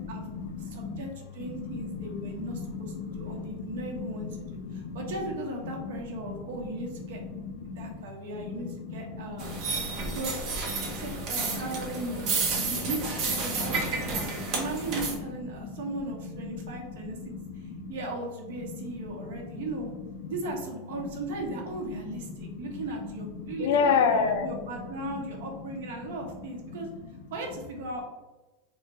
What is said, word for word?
are subject to doing things they were not supposed to do or they do not even want to do. But just because of that pressure of, oh, you need to get that career, you need to get uh, so, uh, someone of twenty-five, twenty-six year old to be a C E O already. You know, these are some or sometimes they are unrealistic. Looking at your looking at Yeah. your, your background, your upbringing, and a lot of things. Because for you to figure out